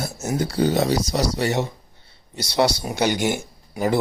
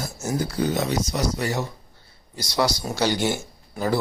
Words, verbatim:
ఎందుకు అవిశ్వాస భయం విశ్వాసం కలిగి నడు